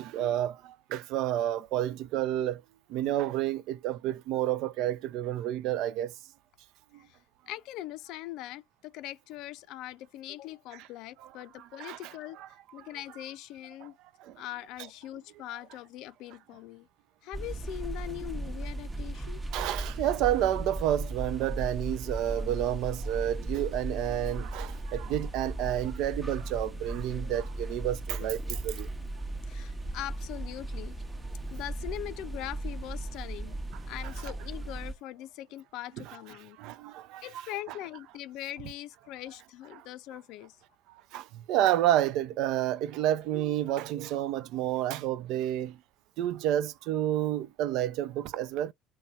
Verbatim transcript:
uh, like uh, political maneuvering it a bit more of a character driven reader, I guess. I can understand that the characters are definitely complex, but the political mechanizations are a huge part of the appeal for me. Have you seen the new movie adaptation? Yes, I love the first one, the Danny's uh, Wilhelmus uh, did an, an uh, did an uh, incredible job bringing that universe to life visually. Absolutely. The cinematography was stunning. I'm so eager for the second part to come out. It felt like they barely scratched the surface. Yeah, right. It, uh, it left me watching so much more. I hope they do just to the later books as well.